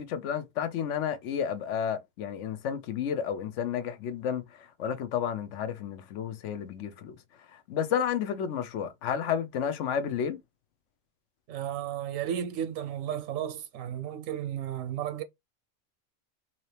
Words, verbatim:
الفيوتشر بلانز بتاعتي ان انا ايه ابقى يعني انسان كبير او انسان ناجح جدا، ولكن طبعا انت عارف ان الفلوس هي اللي بتجيب فلوس. بس انا عندي فكرة مشروع، هل حابب تناقشه معايا بالليل؟ آه يا ريت جدا والله. خلاص يعني ممكن آه، المرة الجاية